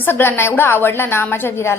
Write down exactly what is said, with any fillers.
सगळ्यांना एवढा आवडला ना माझ्या दिराला